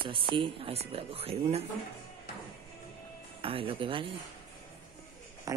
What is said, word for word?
Así, a ver si puedo coger una. A ver lo que vale.